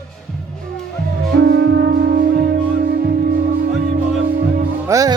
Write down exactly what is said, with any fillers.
Hey.